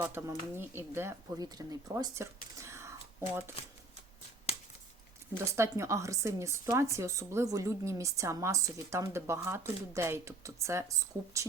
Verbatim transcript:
мені йде повітряний простір. От. Достатньо агресивні ситуації, особливо людні місця, масові, там, де багато людей, тобто це скупчення.